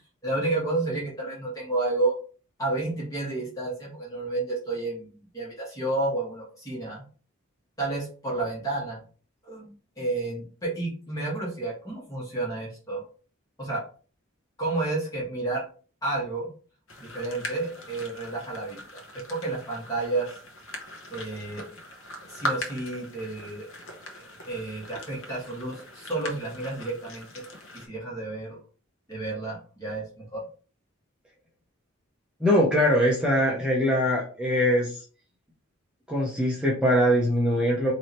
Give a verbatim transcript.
La única cosa sería que tal vez no tengo algo a veinte pies de distancia, porque normalmente estoy en mi habitación o en una oficina, tal vez por la ventana. Eh, pe- y me da curiosidad, ¿cómo funciona esto? O sea, ¿cómo es que mirar algo diferente eh, relaja la vista? Es porque las pantallas eh, sí o sí te, eh, te afecta su luz solo si las miras directamente y si dejas de ver de verla ya es mejor. No, claro, esta regla es consiste para disminuir lo